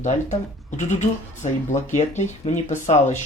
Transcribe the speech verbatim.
Далі там. Ду-ду-ду, цей блакитний. Мені писали,